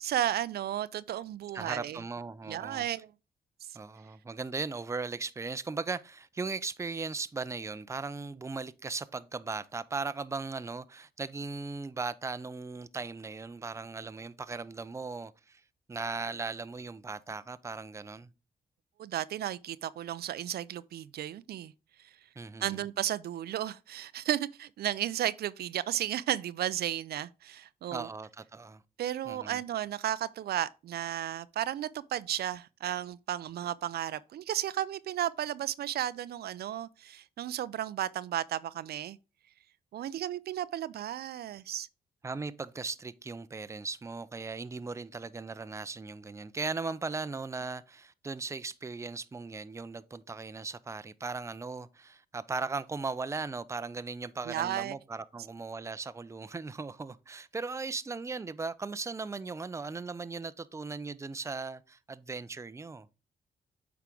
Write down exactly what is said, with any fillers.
Sa ano, totoong Sa harapan buhay. mo, oo. Yes. Oo, maganda 'yun, overall experience. Kumbaga, yung experience ba na 'yun parang bumalik ka sa pagkabata, para ka bang ano, naging bata nung time na 'yun, parang alam mo 'yung pakiramdam mo naalala mo yung bata ka, parang gano'n? Oo, dati nakikita ko lang sa encyclopedia yun, eh. Nandun Mhm. pa sa dulo ng encyclopedia kasi nga 'di ba Zeyna, oo. Oo, totoo. Pero Mm. ano, nakakatuwa na parang natupad siya ang pang mga pangarap ko. Hindi kasi kami pinapalabas masyado nung ano, nung sobrang batang-bata pa kami. Oo, hindi kami pinapalabas. Ah, may pagka-strict yung parents mo kaya hindi mo rin talaga naranasan yung ganyan. Kaya naman pala 'no, na dun sa experience mong 'yan, yung nagpunta kayo ng safari parang ano, ah, para kang kumawala 'no, parang gano'n yung pakiramdam mo, para kang Yes. kumawala sa kulungan, oo. Pero ayos lang 'yan, 'di ba? Kamusta naman yung ano, ano naman yung natutunan niyo dun sa adventure niyo?